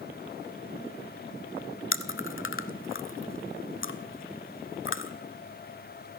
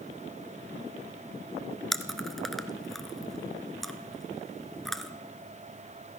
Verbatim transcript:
(no speech)